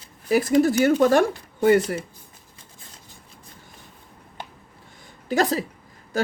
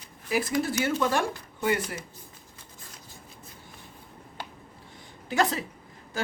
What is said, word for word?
X কিন্তু জি এর উপাদান হয়েছে, ঠিক আছে।